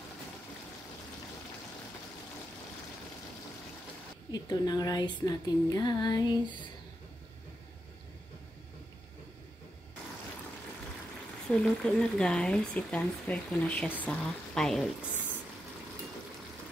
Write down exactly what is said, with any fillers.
Ito ng rice natin, guys. So, luto na, guys. I-transfer ko na siya sa Pyrex.